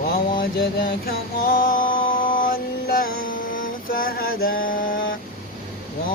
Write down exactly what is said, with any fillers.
ووجدك ضالا فهدى